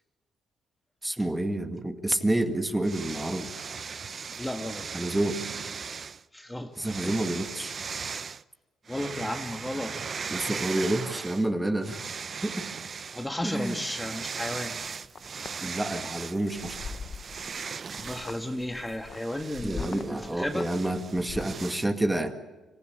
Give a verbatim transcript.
اسمه ايه؟ سنيل اسمه ايه بالعربي؟ لا غلط. حلزون. غلط. بس الحلزون ما بينطش. غلط يا عم غلط. بس ما بينطش يا عم، انا مالي انا. هو ده حشرة مش مش حيوان. لا الحلزون مش حشرة. امال الحلزون ايه؟ حي- حيوان يا عم اه يا غابة؟ عم هتمشي هتمشيها كده يعني.